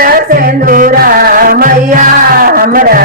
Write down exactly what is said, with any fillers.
सेंदूरा मैया हमरा